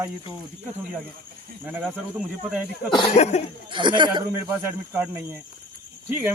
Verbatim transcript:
ये तो दिक्कत होगी आगे। मैंने कहा सर वो तो मुझे पता है दिक्कत होगी, अब मैं क्या करूँ, मेरे पास एडमिट कार्ड नहीं है। ठीक है।